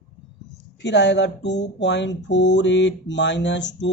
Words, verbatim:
फिर आएगा two point four eight minus two